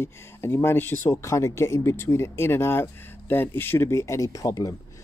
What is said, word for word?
and you manage to sort of kind of get in between it, in and out, then it shouldn't be any problem.